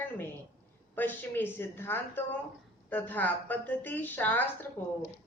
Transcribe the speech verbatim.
में पश्चिमी सिद्धांतों तथा पद्धति शास्त्र को